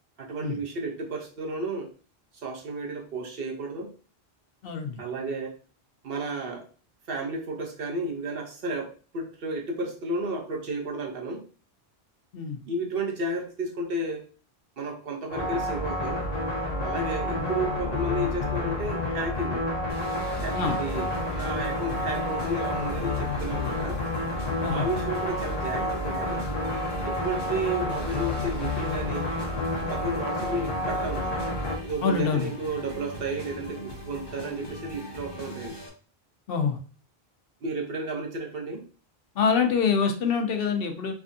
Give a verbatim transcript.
అటువంటి హ్మ్. విషయాలు ఎట్టి పరిస్థితుల్లోనూ సోషల్ మీడియాలో పోస్ట్ చేయకూడదు. అవునండి. అలాగే మన ఫ్యామిలీ ఫోటోస్ కానీ, ఇవి గాని అస్సలు ఎప్పట్లో ఎట్టి పరిస్థితుల్లోనూ అప్‌లోడ్ చేయకూడదంటాను. హ్మ్. ఇవి ఇటువంటి జాగ్రత్తలు తీసుకుంటే మనం కొంతవరకైనా సేఫ్ అవుతాం. అలాగే ఇప్పుడు కొంతమంది ఏం చేస్తున్నారంటే హ్యాకింగ్. ఆ! ఇది నా అకౌంట్ హ్యాక్ అవుతుంది అలా ఉందని చెప్తున్నారన్నమాట. ఆ ఆ! విషయంలో కూడా చాలా జాగ్రత్తగా ఉండాలి. ఎటువంటి మొబైల్‌లో వచ్చే లింకులు గాని, పక్కన వాట్సాప్‌లో లింక్ పెడతారు. ఇది ఓపెన్ అవునండి. చేస్తే అవును. మీకు డబ్బులొస్తాయి. లేదంటే గిఫ్ట్ పొందుతారని చెప్పేసి లింకులు వస్తూ ఉంటాయండి. ఓహో! మీరెప్పుడైనా గమనించారా ఇటువంటియి? ఆ! అలాంటివి వస్తూనే ఉంటాయి గదండీ! ఎప్పుడు